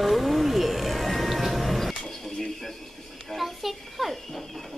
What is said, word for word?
Oh yeah. I said coat.